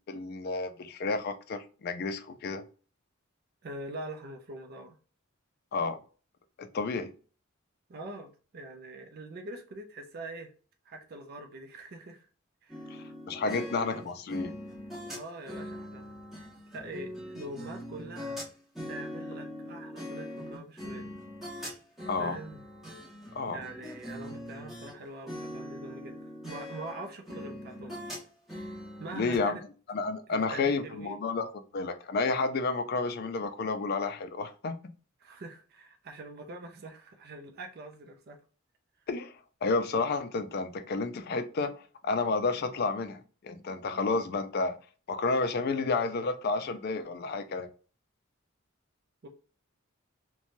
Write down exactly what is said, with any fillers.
بال... بالفراخ اكتر نجرسكو كده. آه لا، لحمة مفرومة طبعا. اه، الطبيعي. اه يعني النجرسكو دي تحسها ايه، حاجة الغرب دي. مش حاجاتنا احنا كمصريين. اه يا باشا، احنا تلاقي الأمهات كلها تعمل لك أحلى طريقة مكرونة بشاميل. اه. فاهم؟ اه. يعني أنا كنت عامل صراحة حلوة أوي، بحبها من أمي جدا، ما ما بعرفش أكل غير بتاعت أمي ليه مهما يا عم؟ كانت انا انا انا الطريقة خايف من الموضوع بتغلي. ده، خد بالك، انا اي حد بيعمل مكرونه بشاميل باكلها بقول عليها حلوه. عشان المكرونة نفسها، عشان الأكل قصدي نفسها. ايوه بصراحه، انت انت انت اتكلمت في حته انا ما اقدرش اطلع منها. يعني انت انت خلاص بقى، انت مكرونه بشاميل دي عايزه لها بتاع عشر دقايق ولا حاجه كمان.